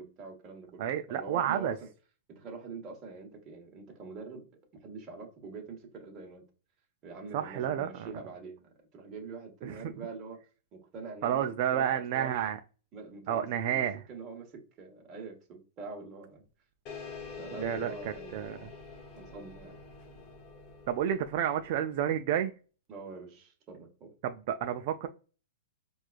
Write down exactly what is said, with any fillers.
وبتاع والكلام ده كله. اي فاللي لا هو اللي هو مثلا وعبث. بتخيل واحد، انت اصلا يعني انت ك- يعني انت كمدرب محدش يعرفك وجاي تمسك فرقه زي النودي. يا عم صح. ماشي لا نمشيها لا بعدين، تروح جايب لي واحد تاني هناك بقى اللي هو مقتنع ان هو خلاص ماسك ده فرقه بقى حرفيا. انها م- اه متمسك نهاية. متمسك ان هو ماسك اياكس وبتاع واللي هو. لا لا لا الموضوع كانت. كان كان صدمه يعني. طب قول لي انت بتتفرج على ماتش الاهلي والزمالك الجاي؟ لا هو يا باشا اتفرج هو. طب انا بفكر